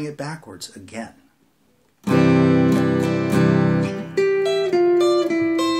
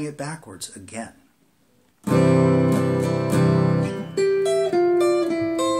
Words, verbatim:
it backwards again.